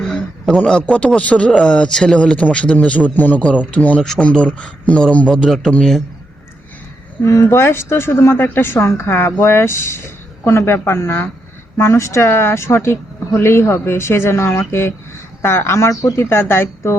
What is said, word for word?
এখন কত বছর ছেলে হলে তোমার সাথে মেচুর মনে করো? তুমি অনেক সুন্দর নরম ভদ্র একটা মেয়ে। বয়স তো শুধুমাত্র একটা সংখ্যা, বয়স কোনো ব্যাপার না। মানুষটা সঠিক হলেই হবে, সে যেন আমাকে তার আমার প্রতি তার দায়িত্ব